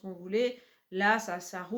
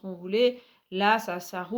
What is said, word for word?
qu'on voulait. Là, ça, ça